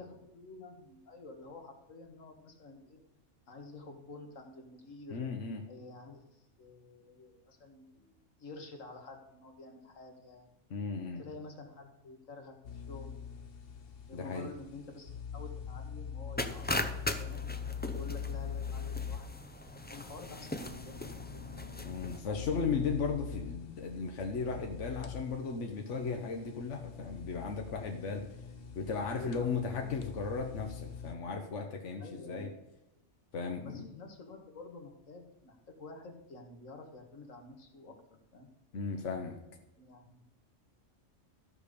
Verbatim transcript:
ايوه اللي هو حرفيا نقعد مثلا ايه، عايز ياخد بونت عند المدير، امم. إيه عايز إيه مثلا يرشد على حد ان هو بيعمل حاجه، امم. تلاقي مثلا حد كرهك في الشغل ده لمجرد حقيقي. ان انت بس بتحاول تتعلم وهو يقاطعك فاهم، يقول لك لا لا اتعلم لوحدك. الحوار ده احسن بالنسبه لي بصراحه. مم. فالشغل من البيت برضه في اللي مخليه راحة بال، عشان برضه مش بتواجه الحاجات دي كلها، فاهم؟ بيبقى عندك راحة بال، بتبقى عارف اللي هو متحكم في قرارات نفسك، فاهم؟ وعارف وقتك هيمشي ايوه ازاي، ايوه. بس فاهم؟ في نفس الوقت برضه محتاج محتاج واحد يعني بيعرف يعتمد على نفسه اكتر فاهم. مم، فاهمك. يعني